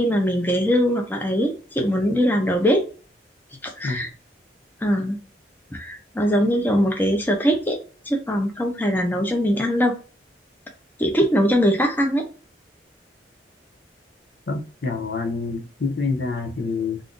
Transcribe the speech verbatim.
khi mà mình về hưu hoặc là ấy, chị muốn đi làm đầu bếp. À, nó giống như kiểu một cái sở thích ấy, chứ còn không phải là nấu cho mình ăn đâu. Chị thích nấu cho người khác ăn ấy. Kiểu anh bây giờ thì